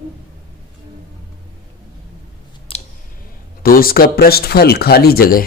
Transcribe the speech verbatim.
तो इसका पृष्ठफल खाली जगह